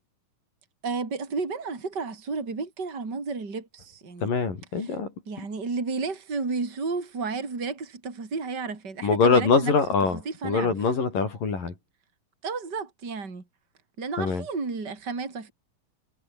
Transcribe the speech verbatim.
آآ ب أصل بيبان على فكرة على الصورة، بيبان كده على منظر اللبس، يعني تمام، أنتِ يعني اللي بيلِف وبيشوف وعارف وبيركّز في التفاصيل هيعرف، يعني إحنا مجرد كبنات نظرة بنركّز في آه، التفاصيل مجرد فهنعرف. نظرة تعرفي كل حاجة. آه بالضبط يعني، لإنه عارفين تمام. الخامات وعارفين